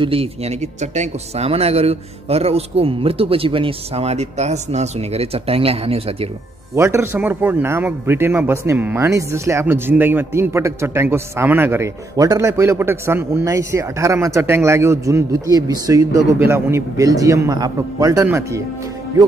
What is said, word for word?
यानी कि चट्याङको सामना गर्यो र उसको मृत्युपछि पनि समाधि तहस नहस हुने गरी चट्याङलाई हान्यो साथीहरू। वाल्टर समरफोर्ड नामक ब्रिटेनमा बस्ने मानिस जसले आफ्नो जिन्दगीमा तीन पटक चट्याङको सामना गरे। वाल्टरलाई पहिलो पटक सन् उन्नाइस सय अठारमा चट्याङ लाग्यो जुन द्वितीय विश्वयुद्धको बेला उनी बेल्जियममा आफ्नो पल्टनमा थिए। यो